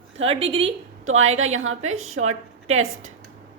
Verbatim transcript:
third degree तो आएगा यहाँ पे शॉर्टेस्ट,